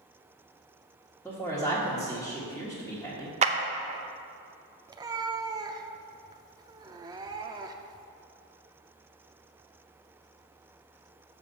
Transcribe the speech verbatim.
So far as I can see, she appears to be happy.